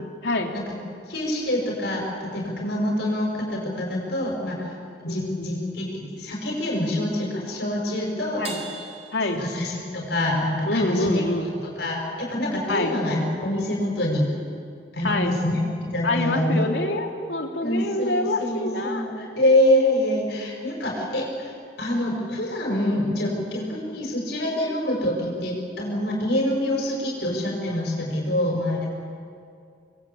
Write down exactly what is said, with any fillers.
はい。なんか、九州とか、例えば熊本の方とかだと、まあ、じ実績酒っていうよりも焼酎か、焼酎とはい。は馬い。刺しとか、なんかうんからしれんこうんうん。んとか、やっぱなんかテはい。ーマがね、お店ごとにありはい。ますね、居酒ありま屋も。すよね。ほんとね、うん、そう羨ましいな。そうそう。ええええ。なんか、え、あの、普段、じゃ、逆にそちらで飲む時って、あの、ま、家飲みお好きっておっしゃってましたけど、前